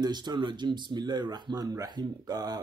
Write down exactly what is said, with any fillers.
Nashtan Rajim Bismillahir Rahmanir Rahim.